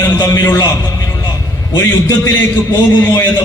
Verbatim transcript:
തമ്മിലുള്ള ഒരു യുദ്ധത്തിലേക്ക് പോകുമോ എന്ന്